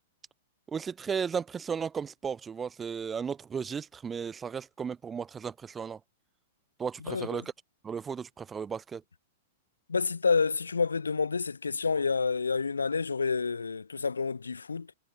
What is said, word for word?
Oui, c'est très impressionnant comme sport, tu vois. C'est un autre registre, mais ça reste quand même pour moi très impressionnant. Toi, tu préfères le catch, tu préfères le foot ou tu préfères le basket? Bah, si t'as- si tu m'avais demandé cette question il y a, il y a une année, j'aurais tout simplement dit foot.